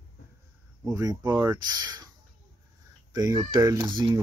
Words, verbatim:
moving parts. Tem o telezinho